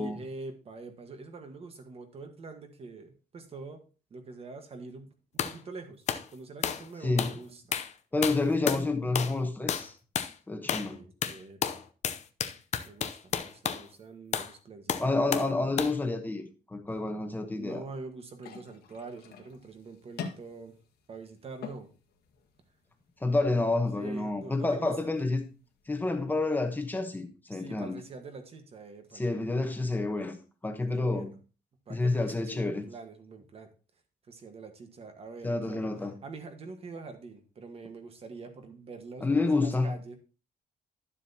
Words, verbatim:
Epa, epa, eso, eso también me gusta, como todo el plan de que, pues todo lo que sea salir un poquito lejos, conocer a gente nuevo, Sí. me gusta. Pues en serio, ya siempre como los tres. De chimba. Epa, me gusta, me gusta, me gustan los plancitos. ¿A, a, a, a dónde te gustaría a ti ir? ¿Cuál, cuál, cuál sería tu idea? No, a mí me gusta, por ejemplo, Santuario, Santuario me parece un buen pueblito para visitar, ¿no? Santuario no, Santuario Sí, no. no, Pues no pa- te pa- gusta. depende, si es, si es por ejemplo para la chicha, sí, se ve Sí, para el interesante. Festival de la Chicha, epa, Sí, el video de la chicha se ve bueno. ¿Para qué? se ve Pero bueno. ¿Para ese qué? festival Pero se ve sí, es un buen chévere. plan, es un buen plan. Festival de la Chicha, a Se ver, nota, se nota. a mi, ja- yo nunca he ido a jardín, pero me, me gustaría por ver A los mí me niños en las gusta. calles.